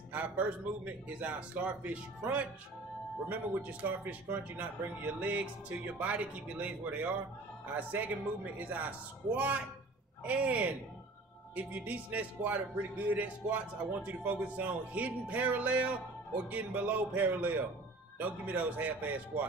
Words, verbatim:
Our first movement is our starfish crunch. Remember, with your starfish crunch, you're not bringing your legs to your body. Keep your legs where they are. Our second movement is our squat. And if you're decent at squat or pretty good at squats, I want you to focus on hitting parallel or getting below parallel. Don't give me those half-ass squats.